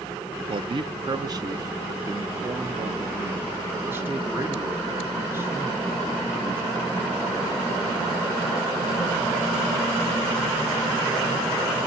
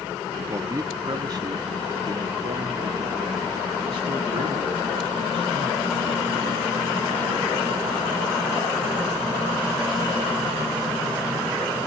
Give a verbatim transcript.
Well, deep troubleshoot can inform how the game is stored originally.